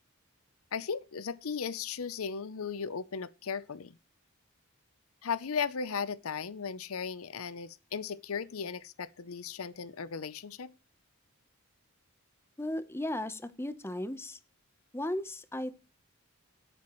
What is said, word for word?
I think the key is choosing who you open up carefully. Have you ever had a time when sharing an is- insecurity unexpectedly strengthened a relationship? Well, yes, a few times. Once I